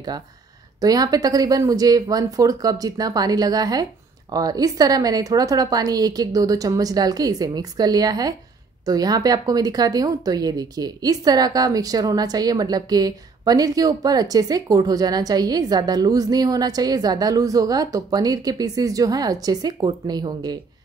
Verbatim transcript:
का। तो यहाँ पे तकरीबन मुझे वन फोर्थ कप जितना पानी लगा है और इस तरह मैंने थोड़ा थोड़ा पानी एक एक दो दो चम्मच डाल के इसे मिक्स कर लिया है। तो यहाँ पे आपको मैं दिखाती हूँ। तो ये देखिए इस तरह का मिक्सचर होना चाहिए, मतलब कि पनीर के ऊपर अच्छे से कोट हो जाना चाहिए, ज़्यादा लूज नहीं होना चाहिए। ज़्यादा लूज होगा तो पनीर के पीसेस जो हैं अच्छे से कोट नहीं होंगे।